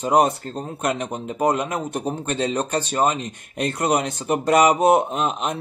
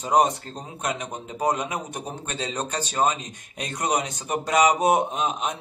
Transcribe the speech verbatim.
Ross, che comunque hanno con De Paul hanno avuto comunque delle occasioni e il Crotone è stato bravo a